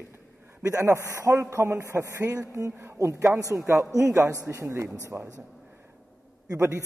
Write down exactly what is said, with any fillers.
mit einer vollkommen verfehlten und ganz und gar ungeistlichen Lebensweise. Über die